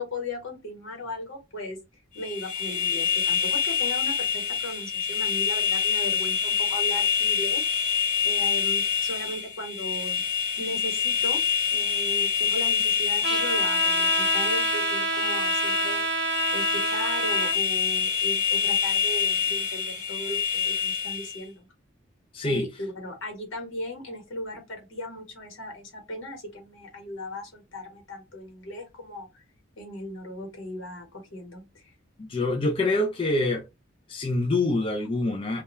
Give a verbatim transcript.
no podía continuar o algo, pues me iba con el inglés, que tampoco es que tenga una perfecta pronunciación. A mí la verdad me avergüenza un poco hablar inglés, eh, solamente cuando necesito, eh, tengo la necesidad de hacerlo, lo hago. De lo contrario, prefiero como siempre escuchar o, o, o tratar de, de entender todo lo que, lo que me están diciendo. Sí. Y, y bueno, allí también, en este lugar, perdía mucho esa, esa pena, así que me ayudaba a soltarme tanto en inglés como en el noruego que iba cogiendo. Yo, yo creo que, sin duda alguna,